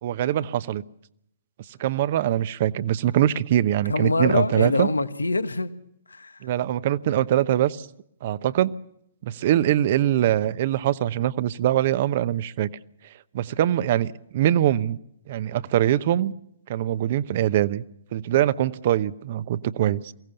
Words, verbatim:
هو غالبًا حصلت، بس كام مرّة أنا مش فاكر، بس ما كانوش كتير يعني كام كان اتنين أو مرّة؟ يعني تلاتة. هُم كتير؟ لا، لأ، هُم كانوا اتنين أو تلاتة بس أعتقد، بس إيه ال إيه ال إيه ال إيه اللي حصل عشان آخُد استدعاء ولي أمر أنا مش فاكر، بس كان م يعني منهم يعني أكتريتهم كانوا موجودين في الإعدادي، في الابتدائي أنا كنت طيب، أنا كنت كويس.